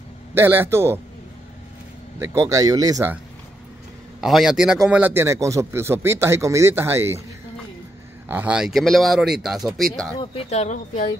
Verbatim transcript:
Déjale estuvo. De Coca y Ulisa. A doña Tina, ¿cómo la tiene? Con sopitas y comiditas ahí. Ajá, ¿y qué me le va a dar ahorita? ¿Sopita? Sopita, arroz piadito.